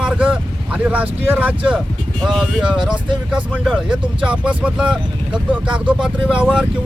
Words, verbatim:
मार्ग आणि राष्ट्रीय राज्य रस्ते विकास मंडळ हे तुमच्या आपसमधला कागदोपत्री व्यवहार किंवा